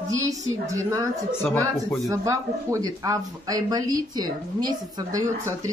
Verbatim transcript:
десять, двенадцать, пятнадцать собак уходит. собак уходит. А в айболите в месяц отдается